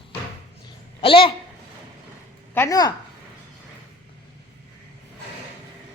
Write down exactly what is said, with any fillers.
અલે કાનુ